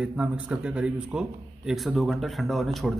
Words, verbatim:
इतना मिक्स करके करीब इसको एक से दो घंटा ठंडा होने छोड़ दें।